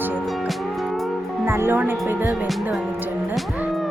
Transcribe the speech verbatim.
ചെയ്ത് നോക്കാം. നല്ലോണം ഇപ്പോൾ ഇത് വെന്ത് വന്നിട്ടുണ്ട്.